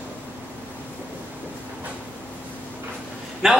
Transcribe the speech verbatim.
Now